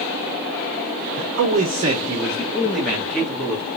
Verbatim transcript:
always said he was the only man capable of